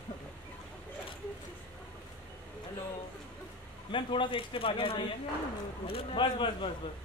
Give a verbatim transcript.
Hello ma'am, थोड़ा सा एक स्टेप आगे आ जाइए। बस बस बस बस